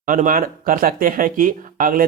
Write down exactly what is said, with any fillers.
अनुमान कर सकते हैं कि अगले